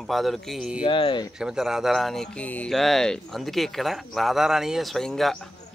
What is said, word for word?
పాదులకి క్షమిత రాధారాణికి అందుకే ఇక్కడ రాధారాణియే స్వయంగా